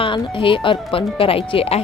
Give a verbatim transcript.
हे अर्पण करायचे आहे.